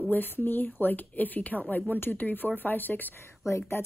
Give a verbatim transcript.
with me. Like, if you count, like, one, two, three, four, five, six, like, that's